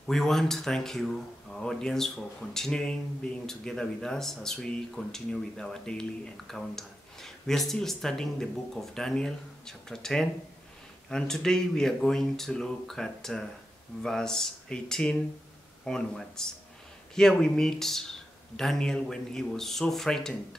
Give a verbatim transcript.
We want to thank you, our audience, for continuing being together with us as we continue with our daily encounter. We are still studying the book of Daniel, chapter ten, and today we are going to look at uh, verse eighteen onwards. Here we meet Daniel when he was so frightened